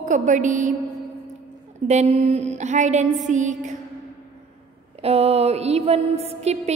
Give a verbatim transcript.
kabaddi, then hide and seek, uh, even skipping.